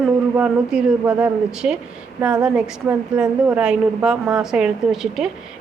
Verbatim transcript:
நூறுரூபா நூற்றி இருபது ரூபா தான் இருந்துச்சு. நான் தான் நெக்ஸ்ட் மந்த்லேருந்து ஒரு ஐநூறுரூபா மாதம் எடுத்து வச்சுட்டு